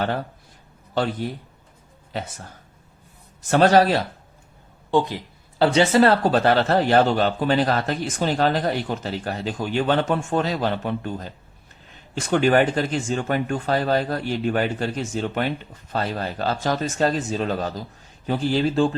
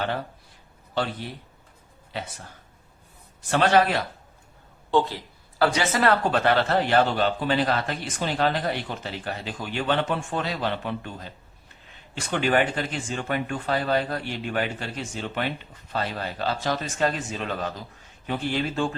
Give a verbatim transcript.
और ये ऐसा। समझ आ गया? ओके। अब जैसे मैं आपको बता रहा था, याद होगा आपको, मैंने कहा था कि इसको निकालने का एक और तरीका है। देखो ये वन अपॉइंट फोर है, वन अपॉइंट टू है, इसको डिवाइड करके ज़ीरो पॉइंट टू फाइव आएगा, ये डिवाइड करके ज़ीरो पॉइंट फाइव आएगा। आप चाहो तो इसके आगे जीरो लगा दो, क्योंकि ये भी दो